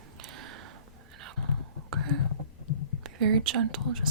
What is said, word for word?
Okay. Be very gentle, just